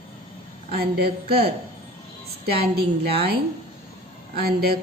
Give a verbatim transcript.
and a curve, standing line and a